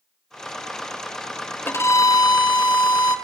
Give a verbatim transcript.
(no speech)